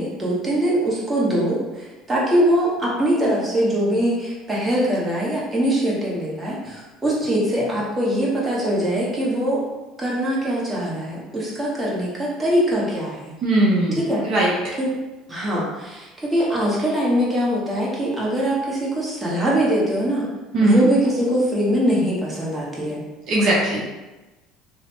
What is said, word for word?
दो तीन दिन उसको दो ताकि वो अपनी तरफ से जो भी पहल कर रहा है या इनिशिएटिव ले रहा है उस चीज़ से आपको ये पता चल जाए कि वो करना क्या चाह रहा है, उसका करने का तरीका क्या है। ठीक है, राइट। हाँ, क्योंकि आज के टाइम में क्या होता है कि अगर आप किसी को सलाह भी देते हो ना, वो भी किसी को फ्री में नहीं पसंद आती है। एग्जैक्टली।